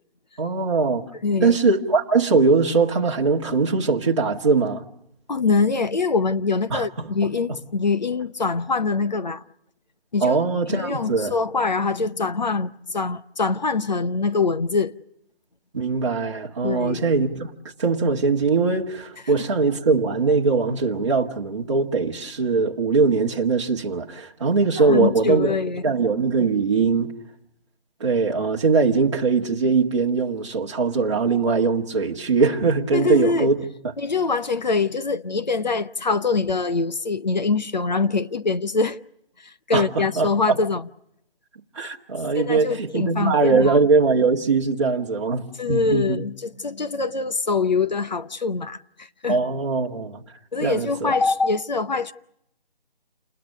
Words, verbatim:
哦，但对。是玩玩手游的时候，他们还能腾出手去打字吗？哦，能耶，因为我们有那个语音语音转换的那个吧，你就哦，这你就用说样子，话，然后它就转换转转换成那个文字。明白。哦，现对，在已经这么这么这么先进，因为我上一次玩那个王者荣耀，可能都得是五六年前的事情了。然后那个时候我很久我都没有了耶。印象有那个语音，对，呃，现在已经可以直接一边用手操作，然后另外用嘴去对跟队友沟对对，通了。你就完全可以，就是你一边在操作你的游戏、你的英雄，然后你可以一边就是跟人家说话，这种呃，一现在边一就挺方边骂人，然后一便的哦。边玩游戏，是这样子吗？是，就就就这个就是手游的好处嘛，哦，可是这样子哦。也就坏处，也是有坏处。